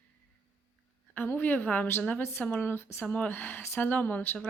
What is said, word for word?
A mówię wam, że nawet Samolon, Samo, Salomon, przepraszam,